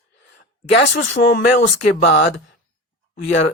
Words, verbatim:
Gaseous form में उसके बाद we are